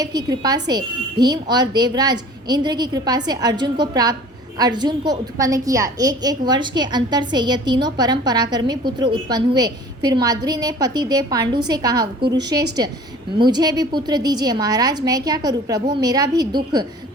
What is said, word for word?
देव की कृपा से भीम और देवराज इंद्र की कृपा से अर्जुन को प्राप्त अर्जुन को उत्पन्न किया। एक एक वर्ष के अंतर से यह तीनों परम पराक्रमी पुत्र उत्पन्न हुए। फिर माद्री ने पति देव पांडु से कहा, कुरुश्रेष्ठ मुझे भी पुत्र दीजिए। महाराज मैं क्या करूं प्रभु, मेरा भी दुख